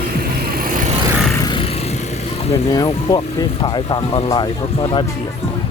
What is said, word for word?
เดี๋ยวนี้พวกที่ขายทางออนไลน์เขาก็ได้เปรียบ